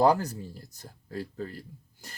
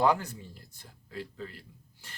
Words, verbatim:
плани зміняться відповідно.